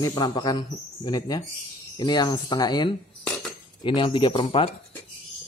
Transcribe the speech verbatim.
Ini penampakan unitnya. Ini yang setengah in, ini yang tiga per empat,